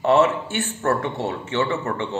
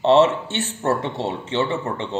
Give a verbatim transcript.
और इस protocol Kyoto protocol